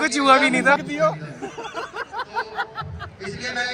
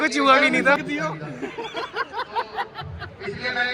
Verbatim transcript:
कुछ हुआ भी नहीं था।